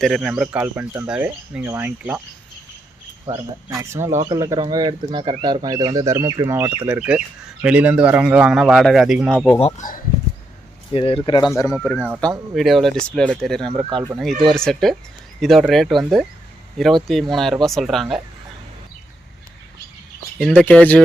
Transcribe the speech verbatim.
தெரியுற நம்பருக்கு கால் பண்ணிட்டு வந்தாவே நீங்கள் வாங்கிக்கலாம். பாருங்கள், மேக்ஸிமம் லோக்கலில் இருக்கிறவங்க எடுத்துக்கினா கரெக்டாக இருக்கும். இது வந்து தருமபுரி மாவட்டத்தில் இருக்குது. வெளியிலேருந்து வரவங்க வாங்கினா வாடகை அதிகமாக போகும். இது இருக்கிற இடம் தருமபுரி மாவட்டம். வீடியோவில் டிஸ்பிளேயில் தெரியுற நம்பருக்கு கால் பண்ணுங்கள். இது ஒரு செட்டு. இதோட ரேட் வந்து இருபத்தி மூணாயிரரூபா சொல்கிறாங்க. இந்த கேஜி